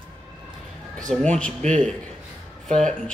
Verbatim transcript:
Because I want you big, fat, and